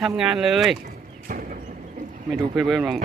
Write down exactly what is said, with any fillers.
ทำงานเลยไม่ดูเพื่อนๆลอง